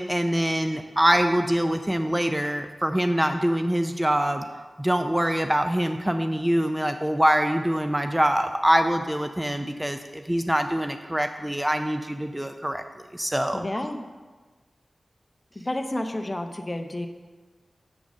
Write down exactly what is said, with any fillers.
and then I will deal with him later for him not doing his job. Don't worry about him coming to you and be like, well, why are you doing my job? I will deal with him because if he's not doing it correctly, I need you to do it correctly. So, Yeah. But it's not your job to go do